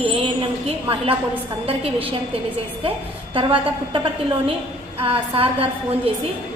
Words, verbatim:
ఏఎన్ఎంకి మహిళా పోలీసుకి అందరికీ విషయం తెలియజేస్తే తర్వాత పుట్టపర్తిలోని సార్ గారు ఫోన్ చేసి